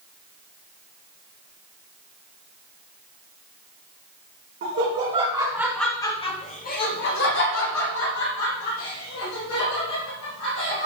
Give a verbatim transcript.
(no speech)